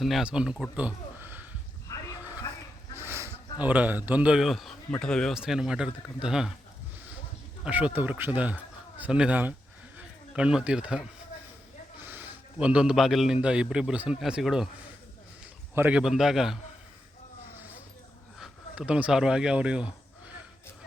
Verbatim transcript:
ಸನ್ಯಾಸವನ್ನು ಕೊಟ್ಟು ಅವರ ದ್ವಂದ್ವ ವ್ಯವ ಮಠದ ವ್ಯವಸ್ಥೆಯನ್ನು ಮಾಡಿರತಕ್ಕಂತಹ ಅಶ್ವತ್ಥ ವೃಕ್ಷದ ಸನ್ನಿಧಾನ ಕಣ್ಮತೀರ್ಥ. ಒಂದೊಂದು ಬಾಗಿಲಿನಿಂದ ಇಬ್ಬರಿಬ್ಬರು ಸನ್ಯಾಸಿಗಳು ಹೊರಗೆ ಬಂದಾಗ ತದನುಸಾರವಾಗಿ ಅವರು